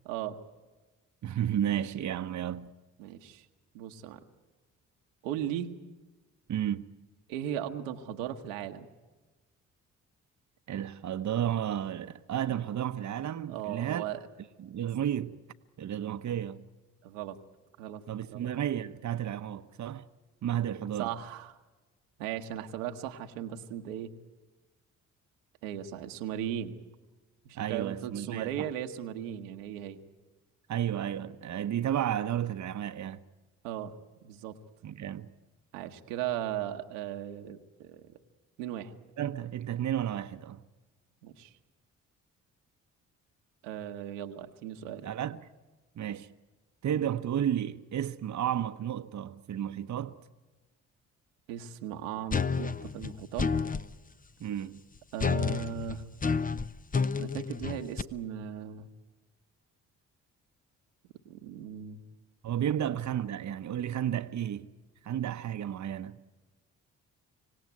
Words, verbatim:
اه. ماشي يا عم يلا. ماشي، بص يا معلم، قول لي امم ايه هي اقدم حضارة في العالم؟ الحضارة أقدم حضارة في العالم اللي اه هي هو. الإغريق، الإغريقية. غلط غلط طب غلط. السومرية بتاعت العراق صح؟ مهد الحضارة. صح. ماشي، انا هحسبها لك صح عشان بس انت ايه. ايوه صح، السومريين. مش انت أيوة قلت السومرية السومرية اللي صح. هي السومريين يعني هي هي. أيوة أيوة دي تبع دولة العراق يعني. اه بالظبط. جامد. عاش كده. آه، آه، اتنين واحد. أنت أنت اتنين وأنا واحد أه. ماشي. آه يلا اديني سؤال. أسألك. ماشي. تقدر تقول لي اسم أعمق نقطة في المحيطات؟ اسم أعمق نقطة في المحيطات. امم آه أنا فاكر ليها الاسم آه م- هو بيبدأ بخندق، يعني قول لي خندق إيه؟ خندق حاجة معينة.